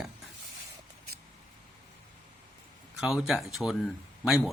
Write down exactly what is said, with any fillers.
เขาจะชนไม่หมด